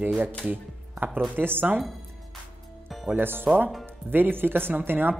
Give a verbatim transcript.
Tirei aqui a proteção. Olha só, verifica se não tem nenhuma